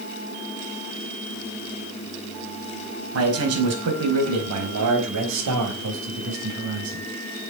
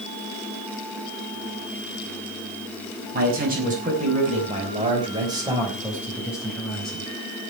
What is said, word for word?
My attention was quickly riveted by a large red star close to the distant horizon.